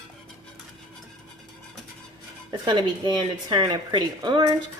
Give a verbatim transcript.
It's going to begin to turn a pretty orange